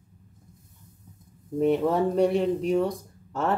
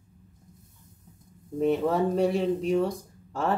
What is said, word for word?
one million views or